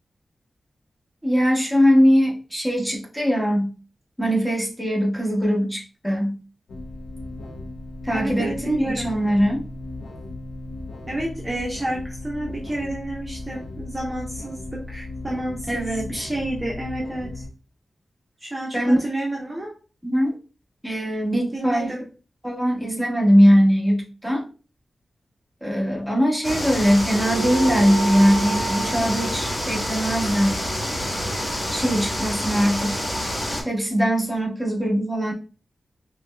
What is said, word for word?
Ya şu hani şey çıktı ya, Manifest diye bir kız grubu çıktı. Takip Evet, evet ettin mi hiç biliyorum. onları? Evet, e, şarkısını bir kere dinlemiştim. Zamansızlık, zamansız bir Evet. şeydi. Evet, evet. Şu an çok Ben hatırlayamadım ama hı, e, Big Five dinledim. falan izlemedim yani YouTube'dan. E, ama şey böyle fena değillerdi yani. Bu çağda hiç beklemezdim şey çıkmasını artık. Hepsiden sonra kız grubu falan